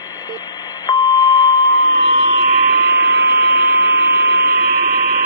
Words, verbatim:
(no speech)